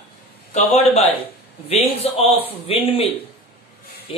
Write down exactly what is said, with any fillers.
covered by wings of windmill.